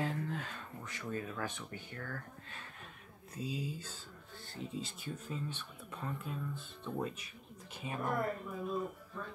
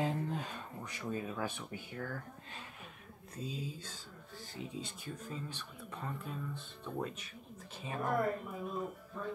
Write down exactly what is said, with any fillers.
And we'll show you the rest over here. These, see these cute things with the pumpkins, the witch, the candle.